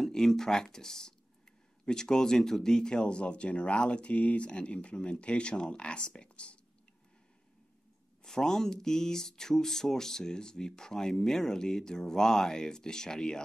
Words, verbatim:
in practice, which goes into details of generalities and implementational aspects. From these two sources, we primarily derive the Sharia